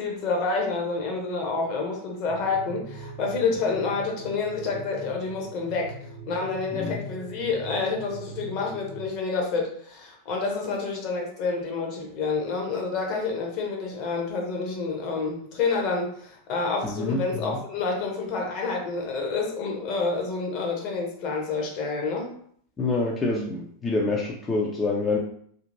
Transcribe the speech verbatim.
Ziel zu erreichen, also in ihrem Sinne auch, äh, Muskeln zu erhalten. Weil viele Tra Leute trainieren sich tatsächlich auch die Muskeln weg und haben dann den Effekt wie sie, äh, ich habe das so viel gemacht und jetzt bin ich weniger fit. Und das ist natürlich dann extrem demotivierend. Ne? Also da kann ich Ihnen empfehlen, wirklich äh, einen persönlichen ähm, Trainer dann äh, aufzusuchen, Mhm. wenn es auch nur halt nur für ein paar Einheiten äh, ist, um äh, so einen äh, Trainingsplan zu erstellen. Ne? Na, okay, also wieder mehr Struktur sozusagen rein.